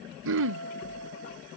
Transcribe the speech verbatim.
(no speech)